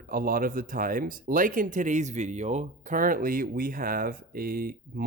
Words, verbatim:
a lot of the times. Like in today's video, currently we have a